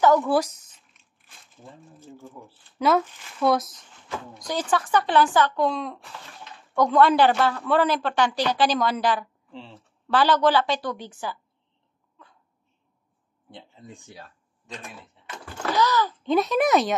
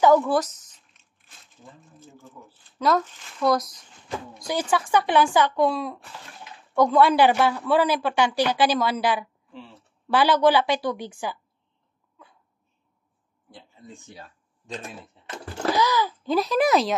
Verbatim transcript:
taog hose. No? Hose. So, itsaksak lang sa akong og mo andar ba? Mura na importante nga kani mo andar. Mm. Balag wala pa'y tubig sa. Ya, yeah, anis siya. Diri ni siya. Hinahinaya.